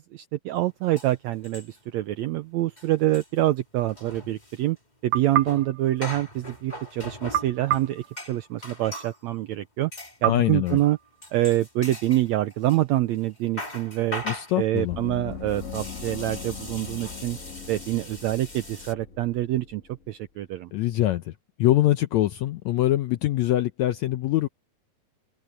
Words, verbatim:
işte, bir altı ay daha kendime bir süre vereyim ve bu sürede de birazcık daha para biriktireyim ve bir yandan da, böyle, hem fizibilite çalışmasıyla hem de ekip çalışmasını başlatmam gerekiyor. Ya, Aynen bugün öyle. bana, eee, böyle, beni yargılamadan dinlediğin için ve, eee, Estağfurullah. bana, eee, tavsiyelerde bulunduğun için ve beni özellikle cesaretlendirdiğin için çok teşekkür ederim. Rica ederim. Yolun açık olsun. Umarım bütün güzellikler seni bulur